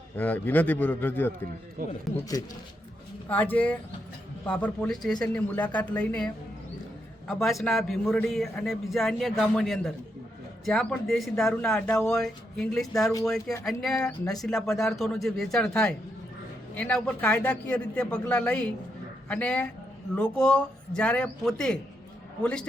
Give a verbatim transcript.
વિનંતીપૂર્વક રજૂઆત કરી. ઓકે. આજે બાબર પોલીસ સ્ટેશનની મુલાકાત લઈને અબાસના ભીમુરડી અને બીજા અન્ય ગામોની અંદર જ્યાં પણ દેશી દારૂના અડ્ડા હોય, ઇંગ્લિશ દારૂ હોય કે અન્ય નશીલા પદાર્થોનું જે વેચાણ થાય એના ઉપર કાયદાકીય રીતે પગલાં લઈ અને લોકો જ્યારે પોતે પોલીસ